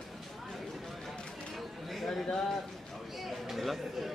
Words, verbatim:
Alhamdulillah.